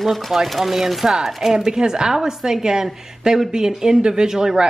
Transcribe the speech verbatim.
look like on the inside. And because I was thinking they would be an individually wrapped